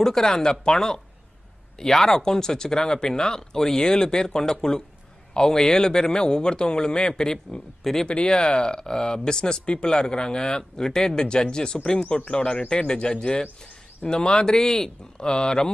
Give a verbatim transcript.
கொடுக்குற அந்த பணம் யார் அக்கௌண்ட்ஸ் வச்சுக்கிறாங்க அப்படின்னா ஒரு ஏழு பேர் கொண்ட குழு. அவங்க ஏழு பேருமே ஒவ்வொருத்தவங்களுமே பெரிய பெரிய பெரிய பிஸ்னஸ் பீப்புளாக இருக்கிறாங்க. Retired judge, supreme கோர்ட்டோட retired judge, இந்த மாதிரி ரொம்ப